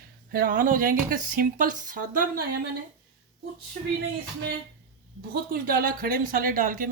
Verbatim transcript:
हैरान हो जाएंगे कि सिंपल सादा बनाया मैंने, कुछ भी नहीं इसमें बहुत कुछ डाला, खड़े मसाले डाल के